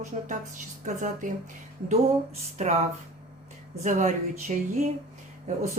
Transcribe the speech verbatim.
можна так сказати, до страв. Заварюю чаї,